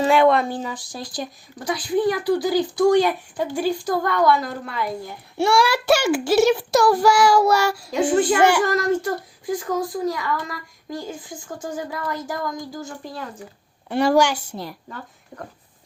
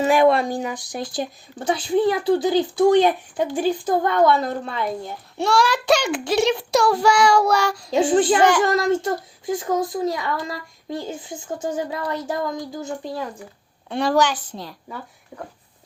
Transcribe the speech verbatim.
Minęła mi na szczęście, bo ta świnia tu driftuje, tak driftowała normalnie. No ona tak driftowała. Ja już myślałam, że... że ona mi to wszystko usunie, a ona mi wszystko to zebrała i dała mi dużo pieniędzy. No właśnie. No, tylko